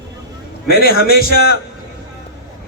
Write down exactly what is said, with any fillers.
मैंने हमेशा